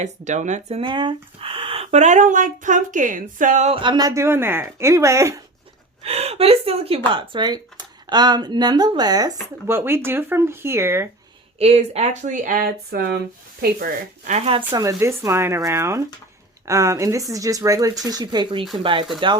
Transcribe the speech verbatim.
donuts in there, but I don't like pumpkin, so I'm not doing that. Anyway, but it's still a cute box, right? Um, nonetheless, what we do from here is actually add some paper. I have some of this lying around, um, and this is just regular tissue paper you can buy at the dollar